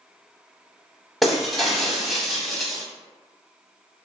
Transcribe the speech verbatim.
(no speech)